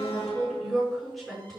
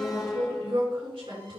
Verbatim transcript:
Your coach went to